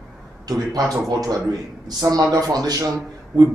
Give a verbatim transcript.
to be part of what we are doing. Sam Manga Foundation, we